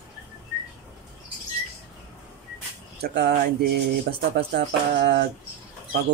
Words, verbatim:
Tsaka hindi basta-basta pag